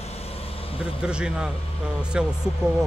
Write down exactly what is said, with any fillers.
drži na selo Sukovo,